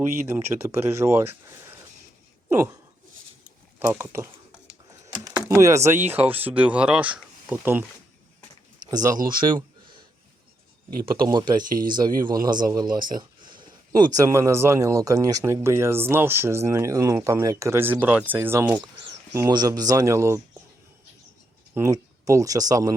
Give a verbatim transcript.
Уїдемо, що ти переживаєш. Ну, так ото. Ну, я заїхав сюди в гараж, потім заглушив. І потім опять її завів, вона завелася. Ну, це мене зайняло, звісно, якби я знав, що ну, там як розібрати цей замок, може б зайняло ну, полчаса.